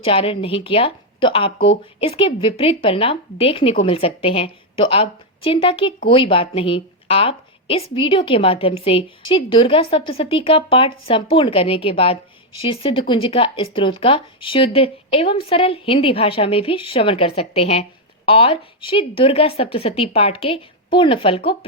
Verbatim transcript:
उच्चारण नहीं किया तो आपको इसके विपरीत परिणाम देखने को मिल सकते हैं। तो अब चिंता की कोई बात नहीं, आप इस वीडियो के माध्यम से श्री दुर्गा सप्तशती का पाठ संपूर्ण करने के बाद श्री सिद्ध कुंजिका स्तोत्र का शुद्ध एवं सरल हिंदी भाषा में भी श्रवण कर सकते हैं और श्री दुर्गा सप्तशती पाठ के पूर्ण फल को